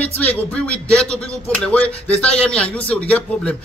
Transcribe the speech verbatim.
It's we go bring with death to bring a problem. Where the start hear me and you say we get problem.